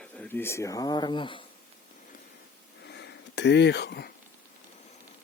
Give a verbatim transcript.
В лісі гарно, тихо.